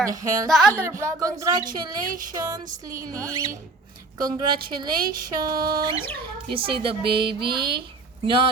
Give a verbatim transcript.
healthy. Congratulations, Lily. Congratulations. You see the baby? No.